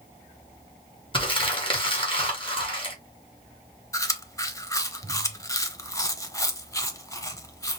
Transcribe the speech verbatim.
(no speech)